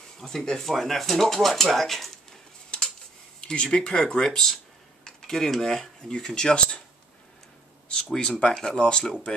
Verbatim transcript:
I think they're fine. Now if they're not right back, use your big pair of grips, get in there and you can just squeeze them back that last little bit.